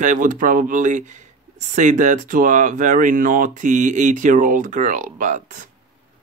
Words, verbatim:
I would probably say that to a very naughty eight-year-old girl, but